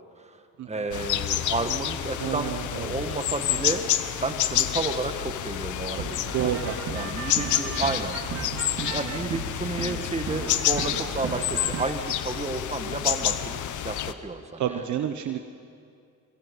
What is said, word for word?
Hı hı. Eee, armonik açıdan, eee, olmasa bile ben sınıfsal olarak çok seviyorum o hareketi zaten. Yani Mii'deki aynen. Ya Mii'deki klavye şeyle Go'da çok daha başka bir şey. Aynı şeyi çalıyor olsam bile bambaşka bir hissiyat katıyor o sana. Tabii canım, şimdi